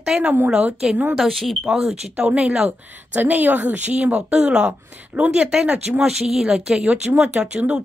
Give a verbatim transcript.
té nó mua lỡ chỉ nông tàu xì bỏ hử chỉ tàu này lỡ giờ này yo hử xì bảo tư lò luôn đi té nó chỉ mua xì là chỉ yo chỉ mua cho chứng đủ